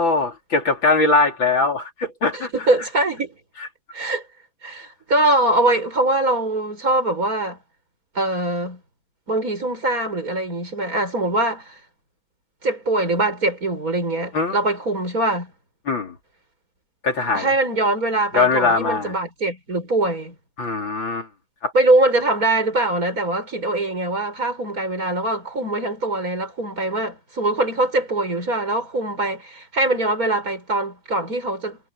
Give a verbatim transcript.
ก็เกี่ยวกับการเวลาอีกแล้ว ใช่ ก็เอาไว้ เพราะว่าเราชอบแบบว่า เอ่อ บางทีซุ่มซ่าม หรืออะไรอย่างงี้ ใช่ไหม อา สมมุติว่า เจ็บป่วยหรือบาดเจ็บอยู่ อะไรอย่างเงี้ย อืเราไปม คุม ใช่เปล่า? อืม ก็จะหาย ให้มันย้อนเวลาไปย้อนเกว่อนที่ลามา มันจะบาดเจ็บหรือป่วย อืม ครับ ไม่รู้มันจะทำได้หรือเปล่านะ แต่ว่าคิดเอาเองไงว่า ผ้าคลุมกันเวลา แล้วก็คลุมไว้ทั้งตัวเลย แล้วคุมไปว่า สมมุติคนที่เขาเจ็บป่วยอยู่ ใช่เปล่า แล้วก็คุมไป ให้มันย้อนเวลาไปตอนก่อนที่เขาจะ